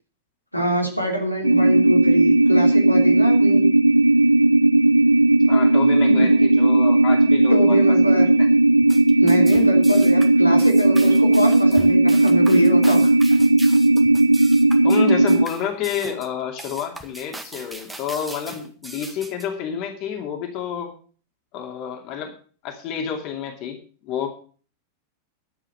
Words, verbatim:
A, Spiderman one, to, three classic वाली ना अपनी। हाँ, टोबी मैguire की, जो आज भी लोग टोबी बहुत पसंद मैguire। करते हैं। नहीं नहीं बिल्कुल यार, क्लासिक है वो तो, उसको कौन पसंद नहीं करता, मेरे को ये बताओ। तुम जैसे बोल रहे हो कि अ, शुरुआत लेट से हुई, तो मतलब डीसी के जो फिल्में थी वो भी तो अ, मतलब असली जो फिल्में थी वो